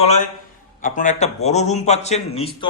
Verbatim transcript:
তলায় আপনারা একটা বড় রুম পাচ্ছেন, নিচতলায়